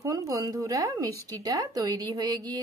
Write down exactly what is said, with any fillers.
এখন বন্ধুরা মিষ্টিটা তৈরি হয়ে গিয়ে